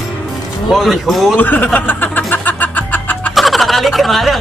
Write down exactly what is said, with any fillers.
Holy hood! Sakali ka nga lang.